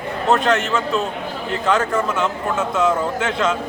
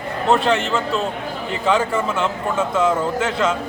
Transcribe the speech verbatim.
ಬಹುಶಃ ಇವತ್ತು ಈ ಕಾರ್ಯಕ್ರಮನ ಹಮ್ಮಿಕೊಂಡಂಥ ಅವರ ಉದ್ದೇಶ